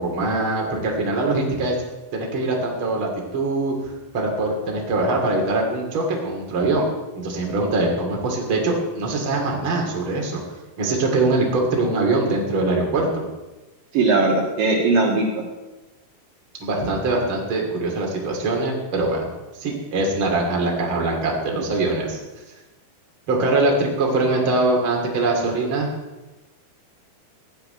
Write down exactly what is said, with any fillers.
o más, porque al final la logística es, tenés que ir a tanta latitud, para poder, tenés que bajar para evitar algún choque con otro avión. Entonces mi pregunta es, ¿cómo es posible? De hecho, no se sabe más nada sobre eso. Ese choque de un helicóptero y un avión dentro del aeropuerto. Sí, la verdad, es inaudito. Bastante, bastante curiosa la situación, pero bueno, sí, es naranja la caja blanca de los aviones. Los carros eléctricos fueron inventados antes que la gasolina.